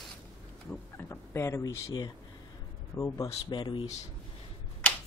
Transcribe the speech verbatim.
Oh, I got batteries here. Robust batteries.